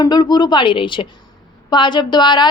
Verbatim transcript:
ભંડોળ પૂરું પાડી રહી છે. ભાજપ દ્વારા